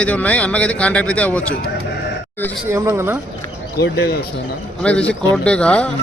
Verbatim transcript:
అయితే ఉన్నాయి. అన్నకైతే కాంటాక్ట్ అయితే అవ్వచ్చు. ఏం రంగన్నా? కోడ్డేగా అన్న, ఇది కోడ్డేగా.